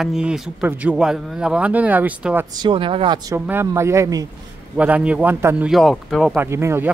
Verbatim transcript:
Guadagni su per giù, lavorando nella ristorazione, ragazzi, ormai a Miami guadagni quanto a New York, però paghi meno di